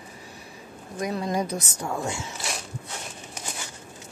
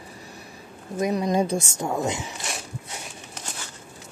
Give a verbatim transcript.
Ви мене достали.